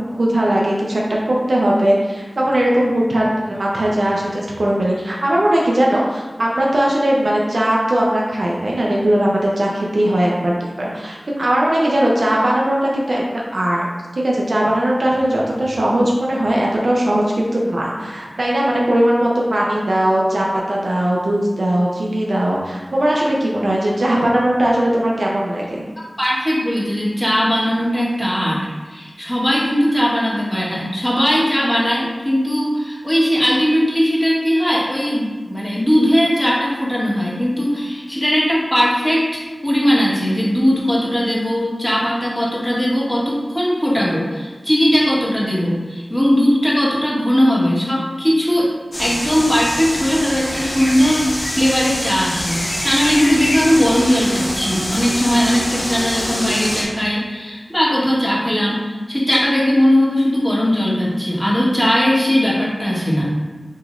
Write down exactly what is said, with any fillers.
ক্ষুধা লাগে, কিছু একটা করতে হবে, তখন এরকম হুটহাট মাথায় যা আসে জাস্ট করে ফেলি। আমার মনে হয় কি জানো, আমরা তো আসলে মানে চা তো আমরা খাই, তাই না? রেগুলার আমাদের চা খেতেই হয় একবার দুবার। কিন্তু আমার মনে হয় কি জানো, চা বানানোটা কিন্তু একটা আর্ট, ঠিক আছে? চা বানানোটা আসলে যতটা সহজ মনে হয় এতটাও সহজ কিন্তু না, তাই না? মানে পরিমাণ মতো পানি দাও, চা পাতা দাও, দুধ দাও, চিনি দাও। তোমার আসলে কি মনে হয় যে চা বানানোটা আসলে তোমার কেমন লাগে? পারফেক্ট বলেছে যে চা বানানোটা একটা আর্ট। সবাই কিন্তু চা বানাতে পারে না, সবাই চা বানায় কিন্তু ওই সে আলটিমেটলি সেটা কি হয়, ওই মানে দুধের চাটা ফোটানো হয়, কিন্তু সেটার একটা পারফেক্ট পরিমাণ আছে যে দুধ কতটা দেব, চা পাতা কতটা দেব, কতক্ষণ ফোটাবো, চিনিটা কতটা দেব এবং দুধটা কতটা ঘন হবে, সব কিছু একদম পারফেক্ট হলে তবে একটা সুন্দর ফ্লেভারের চা আসে। রান্নাটা কিন্তু দেখে আমি গরম জল খাচ্ছি, অনেক সময় অনেক ক্ষেত্রে আমরা যখন বাইরে চা খাই বা কোথাও চা খেলাম, সেই চাটা দেখে মনে হবে শুধু গরম জল খাচ্ছি, আদৌ চায়ের সেই ব্যাপারটা আসে না।